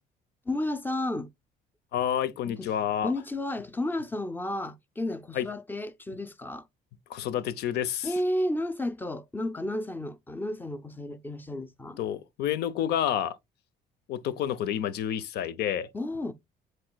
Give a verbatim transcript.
ともやさん、はーい、こんにちえっと、こんは。にちは。えっと、ともやさんは、現在子はい、育て中ですか？子育て中です。えー、何歳と、なんか何歳の、あ、何歳のお子さんいら、いらっしゃるんですか？と、上の子が男の子で今じゅういっさいで、おおー、